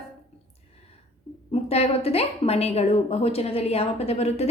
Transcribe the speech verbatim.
ಮುಕ್ತಾಯಗೊಳ್ಳುತ್ತದೆ. ಮನೆಗಳು ಬಹುವಚನದಲ್ಲಿ ಯಾವ ಪದ ಬರುತ್ತದೆ?